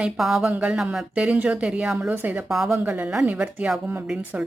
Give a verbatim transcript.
பாவங்கள் நம்ம தெரிஞ்சோ தெரியாமலோ செய்த பாவங்கள் எல்லாம் நிவர்த்தியாகும் அப்படின்னு சொல்றாங்க.